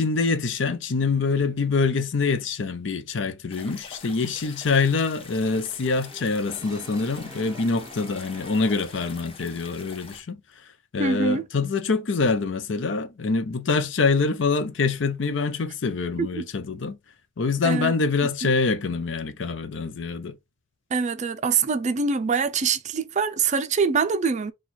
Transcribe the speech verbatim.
Çin'de yetişen, Çin'in böyle bir bölgesinde yetişen bir çay türüymüş. İşte yeşil çayla e, siyah çay arasında sanırım e, bir noktada hani ona göre fermente ediyorlar öyle düşün. Hı E, hı. tadı da çok güzeldi mesela. Hani bu tarz çayları falan keşfetmeyi ben çok seviyorum böyle çatıda. O yüzden Evet. ben de biraz çaya yakınım yani kahveden ziyade. Evet evet. Aslında dediğin gibi bayağı çeşitlilik var. Sarı çayı ben de duymamıştım.